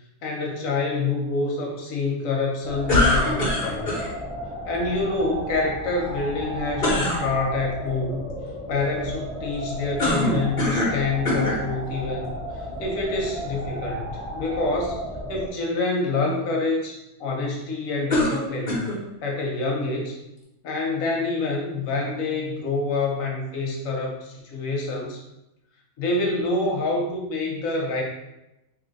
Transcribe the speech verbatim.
and a child who grows up seeing corruption become normal. And you know, character building has to start at home. Parents should teach their children to stand for truth even if it is difficult. Because if children learn courage, honesty, and discipline at a young age, and then even when they grow up and face corrupt situations, they will know how to make the right